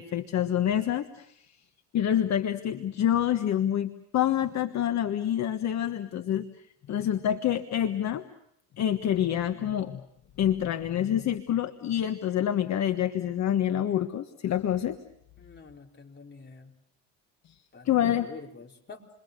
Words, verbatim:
fechas son esas. Y resulta que es que yo he sido muy pata toda la vida, Sebas, entonces resulta que Edna eh, quería como entrar en ese círculo y entonces la amiga de ella, que es esa Daniela Burgos, ¿sí la conoces? No, no tengo ni idea. Que Daniela bueno, Burgos. Ah,